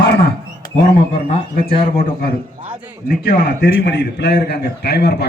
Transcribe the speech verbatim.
ஓரமா உட்காருனா இல்ல சேர் போட்டு உட்காரு நிக்க வேணாம் தெரிய மாட்டேங்குது பிள்ளையா இருக்காங்க டைமர்